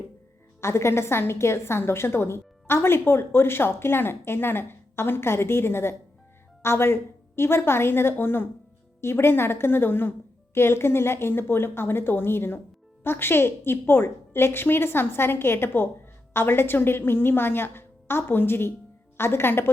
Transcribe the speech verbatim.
അത് കണ്ട സണ്ണിക്ക് സന്തോഷം തോന്നി. അവൾ ഇപ്പോൾ ഒരു ഷോക്കിലാണ് എന്നാണ് അവൻ കരുതിയിരുന്നത്. അവൾ ഇവർ പറയുന്നത് ഒന്നും ഇവിടെ നടക്കുന്നതൊന്നും കേൾക്കുന്നില്ല എന്ന് പോലും അവന് തോന്നിയിരുന്നു. പക്ഷേ ഇപ്പോൾ ലക്ഷ്മിയുടെ സംസാരം കേട്ടപ്പോൾ അവളുടെ ചുണ്ടിൽ മിന്നിമാഞ്ഞ ആ പുഞ്ചിരി അത് കണ്ടപ്പോൾ